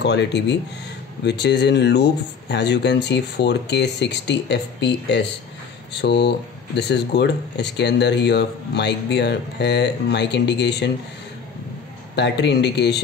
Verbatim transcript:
quality bhi, which is in loop, as you can see four K sixty F P S. So this is good. इसके अंदर ही mic भी है, mic indication, battery indication,